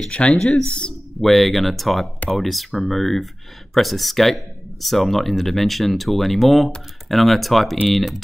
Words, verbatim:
changes, we're going to type, I'll just remove, press escape, so I'm not in the dimension tool anymore, and I'm going to type in